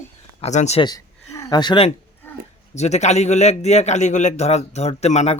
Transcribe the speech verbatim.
আজান শেষ। শোনেন, যেহেতু কালী গোলেক দিয়ে কালী গোলেক ধরা ধরতে মানা